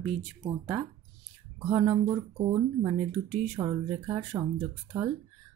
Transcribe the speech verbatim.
বীজ পোঁতা। ঘ নম্বর কোণ মানে দুটি সরলরেখার সংযোগস্থল।